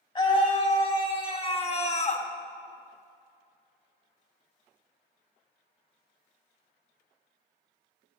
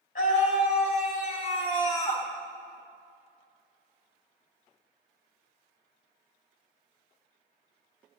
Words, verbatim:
(no speech)